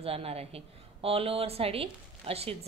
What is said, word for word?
जाणार आहे. All over sari अशीच